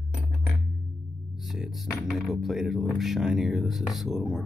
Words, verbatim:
See, it's nickel plated, a little shinier. This is a little more